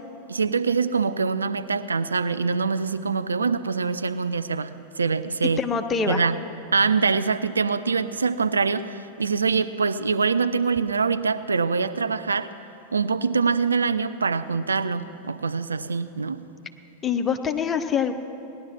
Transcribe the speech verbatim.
Y siento que esa es como que una meta alcanzable y no nomás así como que, bueno, pues a ver si algún día se va, se ve, Y te se, se motiva. da. Ándale, exacto, y te motiva. Entonces, al contrario, dices, oye, pues igual y no tengo el dinero ahorita, pero voy a trabajar un poquito más en el año para juntarlo o cosas así, ¿no? ¿Y vos tenés así algo?